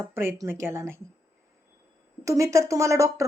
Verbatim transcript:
प्रयत्न केला नाही. तुम्ही तर तुम्हाला डॉक्टर